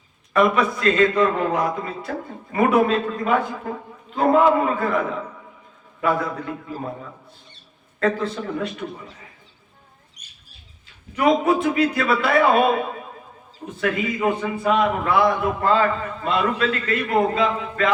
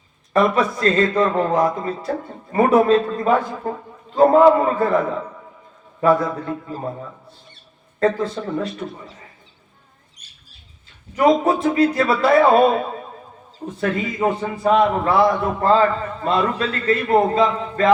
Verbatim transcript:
अल्पस्य हेतुर्भव आत्मइच्छन्ति मूढ़ो में प्रतिभाषितो त्वमा मूर्ख राजा। राजा दिलीप जी महाराज, ये तो सब नष्ट हुआ है। जो कुछ भी थे बताया हो, तो शरीर और संसार और राज और पाठ मारू पहले गई वो होगा।